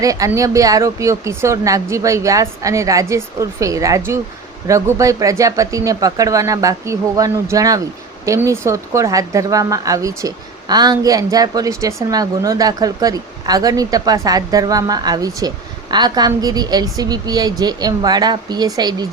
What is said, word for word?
અન્ય બે આરોપીઓ કિશોર નાગજીભાઈ વ્યાસ અને રાજેશ ઉર્ફે રાજુ રઘુભાઈ પ્રજાપતિને પકડવાના બાકી હોવાનું જણાવી તેમની શોધખોળ હાથ ધરવામાં આવી છે. આ અંગે અંજાર પોલીસ સ્ટેશનમાં ગુનો દાખલ કરી આગળની તપાસ હાથ ધરવામાં આવી છે. આ કામગીરી એલસીબી પીઆઈ જે એમ વાડા, પીએસઆઈ ડી